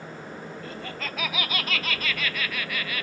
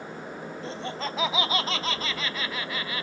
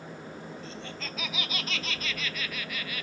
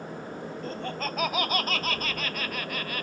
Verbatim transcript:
(no speech)